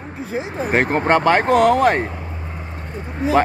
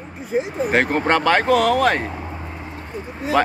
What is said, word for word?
Que jeito, aí? Tem que comprar baigão aí.